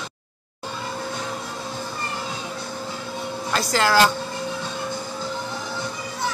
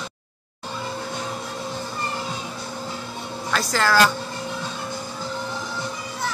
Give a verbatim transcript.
Hi, Sarah.